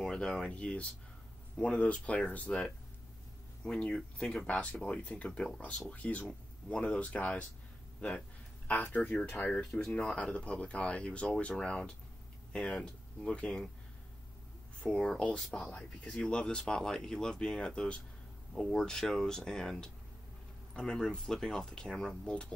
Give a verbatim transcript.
more though, and he's one of those players that when you think of basketball, you think of Bill Russell. He's one of those guys that after he retired, he was not out of the public eye. He was always around and looking for all the spotlight because he loved the spotlight. He loved being at those award shows, and I remember him flipping off the camera multiple